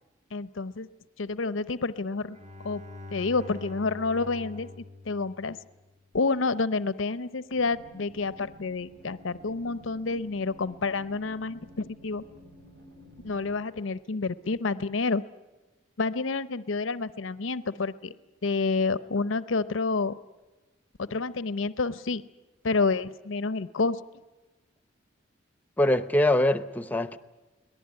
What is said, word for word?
Entonces, yo te pregunto a ti, ¿por qué mejor, o te digo, ¿por qué mejor no lo vendes y te compras uno donde no tengas necesidad de que aparte de gastarte un montón de dinero comprando nada más el dispositivo, no le vas a tener que invertir más dinero? Más dinero en el sentido del almacenamiento, porque de uno que otro, otro mantenimiento sí, pero es menos el costo. Pero es que, a ver, tú sabes